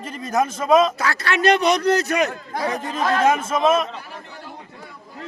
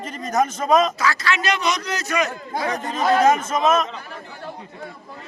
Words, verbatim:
বিধানসভা টাকা নিয়ে ভোট নিয়েছে বিধানসভা